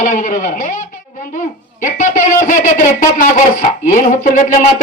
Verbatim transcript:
ಒಂದು ಇಪ್ಪತ್ತೈದು ವರ್ಷ ಐತೈತ್ರಿ, ಇಪ್ಪತ್ನಾಲ್ಕು ವರ್ಷ ಏನ್ ಹುಚ್ಚರ್ಗತ್ಲೆ ಮಾತ್ರ